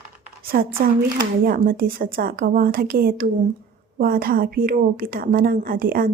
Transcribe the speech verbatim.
สัจจังวิหายะมติสัจจะกวาทะเกตุงวาทาพิโรปิตะมะนังอติอัน